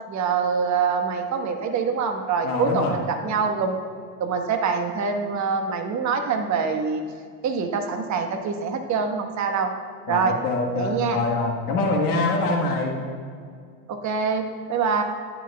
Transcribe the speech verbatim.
giờ, ờ, mày có việc phải đi, đúng hông? Rồi Ờ, cuối đúng tuần rồi. mình gặp nhau, tụi tụi mình sẽ bàn thêm, ơ, mày muốn nói thêm về cái gì tao sẵn sàng tao chia sẻ hết trơn á, hông sao đâu. Rồi, Rồi, ô kê, ô kê. vậy nha. Rồi, rồi, cảm ơn mày nha. Bye bye mày. Ô kê, bye bye.